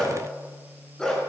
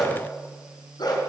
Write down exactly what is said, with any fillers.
(no speech)